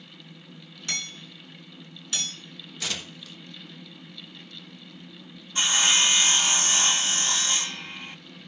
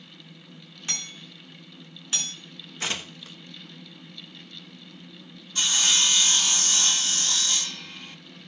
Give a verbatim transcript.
(no speech)